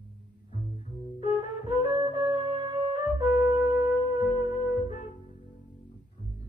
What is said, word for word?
(no speech)